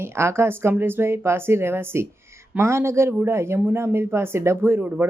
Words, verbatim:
આકાશ કમલેશભાઈ પાસી રહેવાસી, મહાનગર વુડા યમુના મિલ પાસે ડભોઈ રોડ